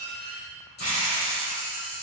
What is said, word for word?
(no speech)